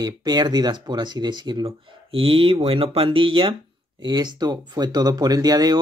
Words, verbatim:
eh, pérdidas, por así decirlo. Y bueno, pandilla, esto fue todo por el día de hoy.